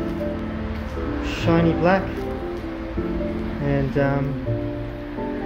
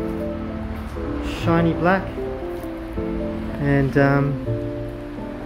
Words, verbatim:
shiny black, and um,